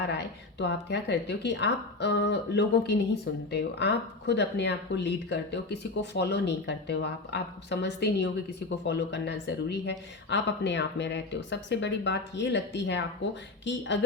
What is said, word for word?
आए तो आप क्या करते हो कि आप आ, लोगों की नहीं सुनते हो, आप खुद अपने आप को लीड करते हो, किसी को फॉलो नहीं करते हो, आप आप समझते नहीं हो कि किसी को फॉलो करना ज़रूरी है, आप अपने आप में रहते हो। सबसे बड़ी बात ये लगती है आपको कि अगर